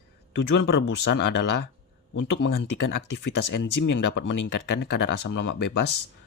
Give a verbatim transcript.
Tujuan perebusan adalah untuk menghentikan aktivitas enzim yang dapat meningkatkan kadar asam lemak bebas